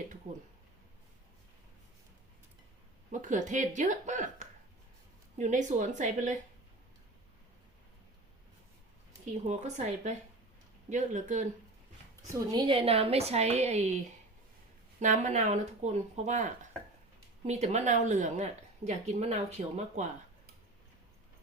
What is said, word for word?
ทุกคนมะเขือเทศเยอะมากอยู่ในสวนใส่ไปเลยกี่หัวก็ใส่ไปเยอะเหลือเกินสูตรนี้ยายน้ำไม่ใช้ไอ้น้ำมะนาวนะทุกคนเพราะว่ามีแต่มะนาวเหลืองอ่ะอยากกินมะนาวเขียวมากกว่า